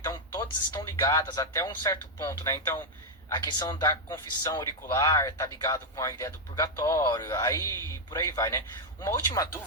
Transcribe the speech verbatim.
Então, todas estão ligadas até um certo ponto, né? Então, a questão da confissão auricular está ligado com a ideia do purgatório, aí por aí vai, né? Uma última dúvida